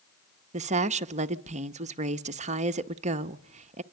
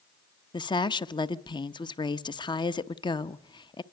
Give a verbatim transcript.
The sash of leaded panes was raised as high as it would go, and